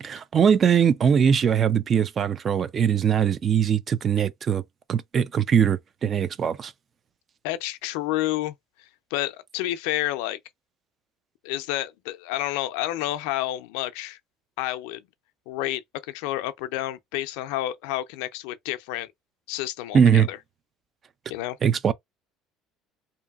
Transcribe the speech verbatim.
Only thing, only issue I have with the P S five controller, it is not as easy to connect to a, com a computer than Xbox. That's true, but to be fair, like, is that I don't know. I don't know how much I would rate a controller up or down based on how how it connects to a different system Mhm. altogether. You know? Xbox